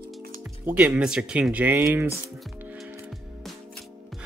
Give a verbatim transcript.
We'll get Mister King James.